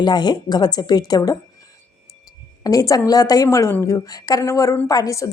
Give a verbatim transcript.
आहे गव्हाचं पीठ तेवढं आणि चांगलं आता हे मळून घेऊ कारण वरून पाणी सुद्धा